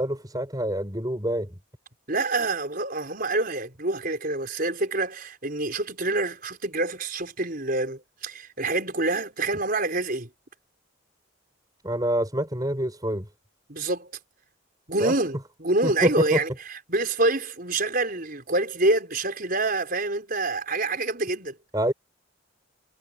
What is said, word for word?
قالوا في ساعتها هيأجلوه باين. لا بغ- آه، هم قالوا هيأجلوها كده كده، بس هي الفكره اني شفت التريلر، شفت الجرافيكس، شفت ال- الحاجات دي كلها. تخيل معمول على جهاز ايه؟ انا سمعت ان هي بي اس خمسة. بالظبط. صح. جنون جنون، ايوه يعني. بي اس خمسة وبيشغل الكواليتي ديت بالشكل ده، فاهم انت؟ حاجه حاجه جامده جدا.